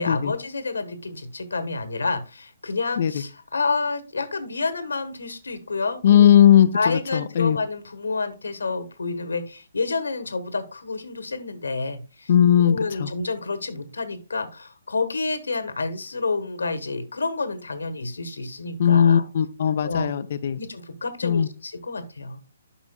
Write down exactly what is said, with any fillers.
네네. 아버지 세대가 느낀 죄책감이 아니라 그냥 네네. 아 약간 미안한 마음 들 수도 있고요. 그 음 그쵸, 나이가 그쵸. 예. 들어가는 부모한테서 보이는 왜 예전에는 저보다 크고 힘도 셌는데 음 지금은 그쵸. 점점 그렇지 못하니까 거기에 대한 안쓰러움과 이제 그런 거는 당연히 있을 수 있으니까 음 어 어 맞아요. 네네. 그게 좀 복합적일 음. 수 있을 것 같아요.